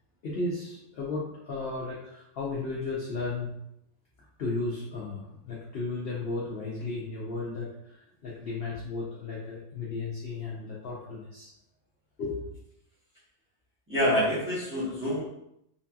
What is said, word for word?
It is about uh, like how individuals learn to use uh, like to use them both wisely in a world that like demands both like uh, immediacy and the thoughtfulness. Yeah, if we zo- zoom